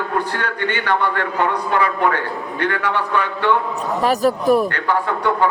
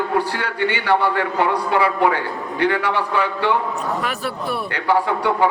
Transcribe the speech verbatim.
মসজিদে তিনি নামাজের ফরজ পড়ার পরে দিনের নামাজ কয়েক তো পাঁচ ওয়াক্ত এই পাঁচ ওয়াক্ত